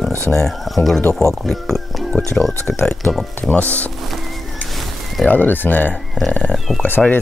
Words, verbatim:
プですね、アングルドフォアグリップ、こちらをつけたいと思っています。あとですね、えー、今回サイレン